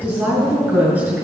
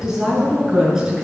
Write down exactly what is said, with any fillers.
desired ghost